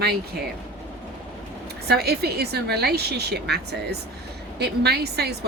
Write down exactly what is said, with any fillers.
make it. So if it is in relationship matters, it may say as well